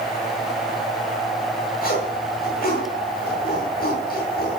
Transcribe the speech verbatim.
(no speech)